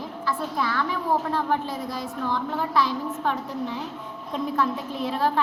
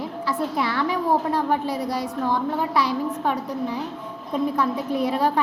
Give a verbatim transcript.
అసలు క్యామ్ ఏం ఓపెన్ అవ్వట్లేదు గైస్, నార్మల్గా టైమింగ్స్ పడుతున్నాయి. ఇక్కడ మీకు అంత క్లియర్గా